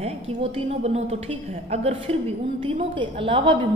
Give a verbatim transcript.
है कि वो तीनों बनो तो ठीक है, अगर फिर भी उन तीनों के अलावा भी